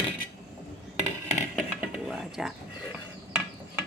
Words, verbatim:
ว่าจะ